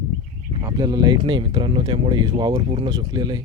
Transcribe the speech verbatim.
आपल्याला लाईट नाही मित्रांनो, त्यामुळे हे वावर पूर्ण सुकलेलं आहे.